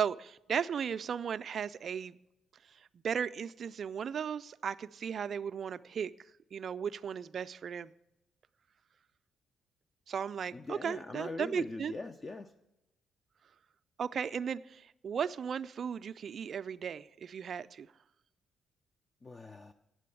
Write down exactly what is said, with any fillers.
So definitely, if someone has a better instance in one of those, I could see how they would want to pick, you know, which one is best for them. So I'm like, okay, Yeah, I'm that, that agreeing with makes you. sense. Yes, yes. Okay, and then what's one food you could eat every day if you had to? Well.